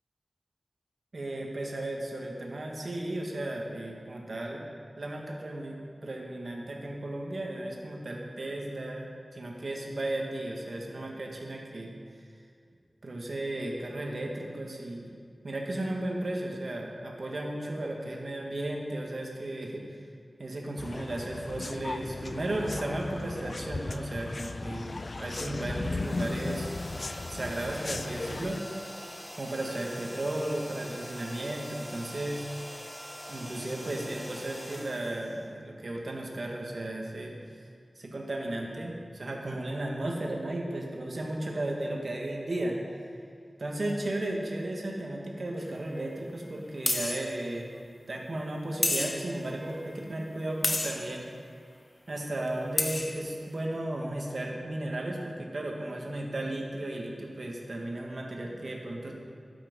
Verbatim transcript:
Eh, pues a ver, sobre el tema, sí, o sea, eh, como tal, la marca predomi- predominante acá en Colombia no es como tal Tesla, sino que es B Y D, o sea, es una marca china que produce carros eléctricos y mira que son a un buen precio, o sea, apoya mucho a lo que es el medio ambiente, o sea, es que ese consumo de gases fósiles, primero está mal por la extracción, ¿no? O sea, como que a veces invaden muchos lugares sagrados, por así decirlo, como para extraer petróleo, para el refinamiento, entonces, inclusive pues eh, vos sabes que la, lo que botan los carros, o sea, ese, ese contaminante, o sea, acumula en la atmósfera, ¿no? Y pues produce mucho la- de lo que hay hoy en día. Entonces, chévere, chévere esa temática de los carros eléctricos porque, a ver, eh, da como una posibilidad, sin embargo, hay que tener cuidado como también hasta dónde es bueno extraer minerales, porque claro, como eso necesita litio y el litio pues también es un material que de pronto